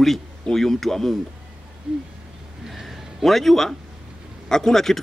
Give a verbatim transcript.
huyu mtu wa Mungu. Unajua hakuna kitu